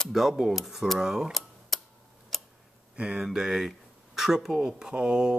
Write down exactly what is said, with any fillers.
double throw and a triple pole